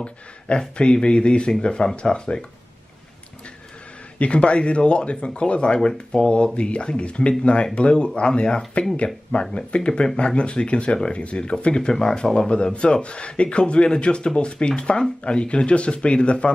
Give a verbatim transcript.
F P V, these things are fantastic. You can buy these in a lot of different colours. I went for the, I think it's midnight blue, and they are finger magnet, fingerprint magnets, so you can see, I don't know if you can see, they've got fingerprint marks all over them. So it comes with an adjustable speed fan, and you can adjust the speed of the fan